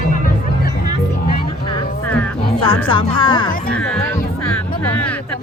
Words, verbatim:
สามสามห้าสามสามห้า